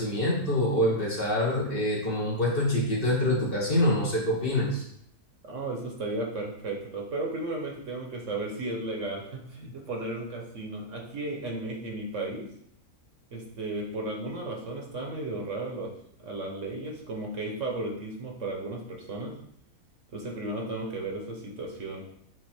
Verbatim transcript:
o empezar eh, como un puesto chiquito dentro de tu casino. No sé qué opinas. Oh, eso estaría perfecto. Pero primeramente tengo que saber si es legal poner un casino. Aquí en mi, en mi país, este, por alguna razón están medio raros los- a las leyes, como que hay favoritismo para algunas personas. Entonces primero tengo que ver esa situación.